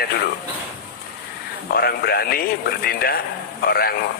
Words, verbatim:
Dulu orang berani bertindak, orang